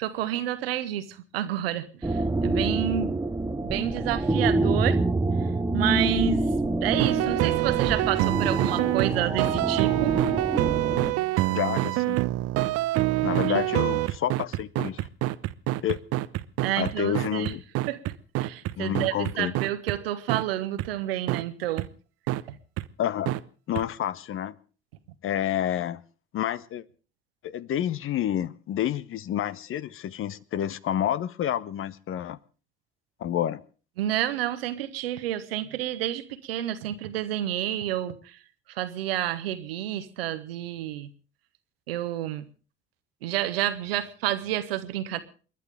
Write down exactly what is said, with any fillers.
tô correndo atrás disso agora. É bem, bem desafiador, mas é isso. Não sei se você já passou por alguma coisa desse tipo. Já, assim. Na verdade, eu só passei por isso. Eu, é, até então hoje não, você não deve contei. Saber o que eu tô falando também, né? Então. Uhum. Não é fácil, né? É... Mas desde, desde mais cedo que você tinha esse interesse com a moda, ou foi algo mais pra agora? Não, não, sempre tive. Eu sempre, desde pequena, eu sempre desenhei, eu fazia revistas e eu já, já, já fazia essas brinca...